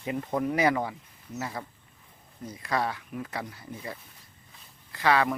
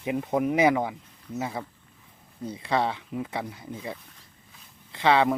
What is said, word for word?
เห็นผลแน่นอนนะครับนี่ค่าเหมือนกันนี่ก็ค่าเหมือน